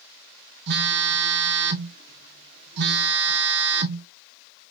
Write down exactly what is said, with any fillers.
(no speech)